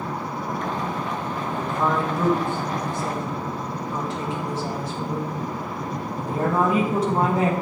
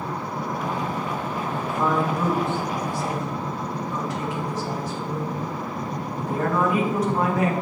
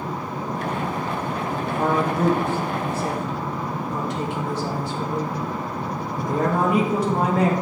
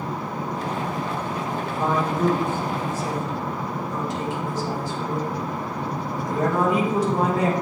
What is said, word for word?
Find goodness, he said, not taking his eyes from them. They are not equal to my men.